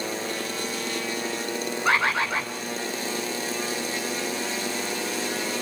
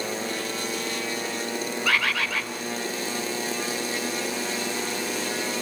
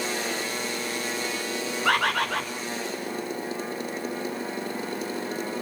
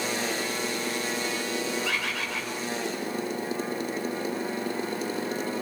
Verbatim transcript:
(no speech)